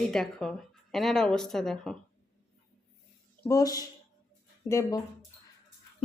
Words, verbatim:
এই দেখো এনার অবস্থা দেখো। বস দেব।